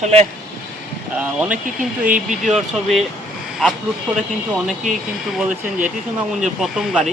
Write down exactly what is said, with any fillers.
আসলে অনেকে কিন্তু এই ভিডিওর ছবি আপলোড করে কিন্তু অনেকেই কিন্তু বলেছেন যে এটি সুনামগঞ্জের প্রথম গাড়ি।